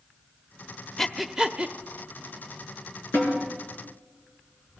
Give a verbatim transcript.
(no speech)